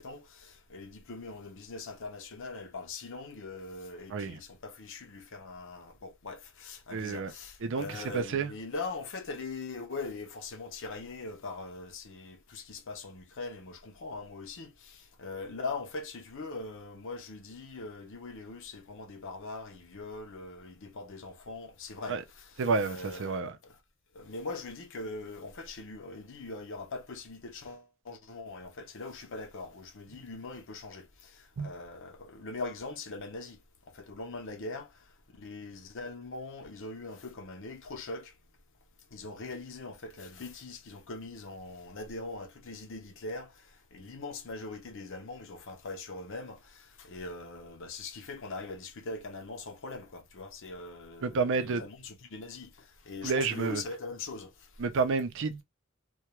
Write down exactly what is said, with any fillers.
Elle est diplômée en business international, elle parle six langues, euh, et oui. puis ils sont pas fichus de lui faire un... Bon, bref, un et, visa. Euh, et donc, qu'est-ce qui s'est passé ? Et là, en fait, elle est, ouais, elle est forcément tiraillée par euh, c'est, tout ce qui se passe en Ukraine, et moi je comprends, hein, moi aussi. Euh, là, en fait, si tu veux, euh, moi je lui dis, euh, dis oui, les Russes, c'est vraiment des barbares, ils violent, euh, ils déportent des enfants, c'est vrai. Ouais, c'est vrai, euh, ça c'est vrai. Ouais. Mais moi je lui dis que, en fait, chez lui, il dit il n'y aura pas de possibilité de changement. Et en fait, c'est là où je suis pas d'accord, où je me dis l'humain il peut changer. Euh, le meilleur exemple, c'est l'Allemagne nazie. En fait, au lendemain de la guerre, les Allemands, ils ont eu un peu comme un électrochoc. Ils ont réalisé en fait la bêtise qu'ils ont commise en adhérant à toutes les idées d'Hitler. Et l'immense majorité des Allemands, ils ont fait un travail sur eux-mêmes. Et euh, bah, c'est ce qui fait qu'on arrive à discuter avec un Allemand sans problème, quoi. Tu vois, c'est. Euh, je me permets de. Les Allemands ne sont plus des nazis. Et je, je me. Ça va être la même chose. Me permet une petite